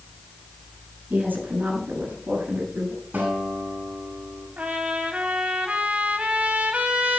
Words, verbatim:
He has a chronometer with four hundred rubles.